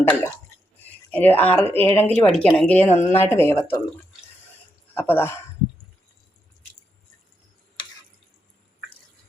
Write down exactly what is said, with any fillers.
ഉണ്ടല്ലോ ഒരു ആറ് ഏഴെങ്കിലും അടിക്കണം, എങ്കിലേ നന്നായിട്ട് വേവത്തുള്ളൂ. അപ്പോൾ ദാ